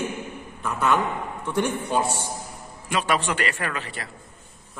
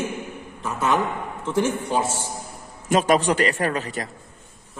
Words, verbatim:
total totally false. Nok tahu satu affair dah kaya.